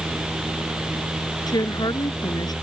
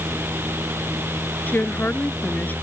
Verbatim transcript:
She had hardly finished